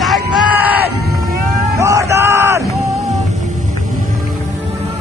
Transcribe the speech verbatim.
Segment! Jordan!